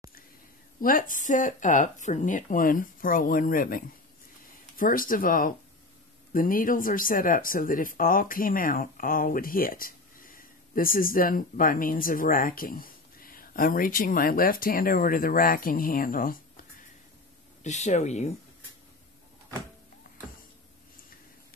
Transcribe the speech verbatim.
Let's set up for knit one, purl one ribbing. First of all, the needles are set up so that if all came out, all would hit. This is done by means of racking. I'm reaching my left hand over to the racking handle to show you.